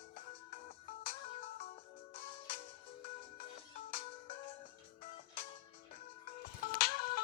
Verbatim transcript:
(no speech)